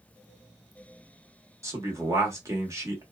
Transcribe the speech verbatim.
This will be the last game she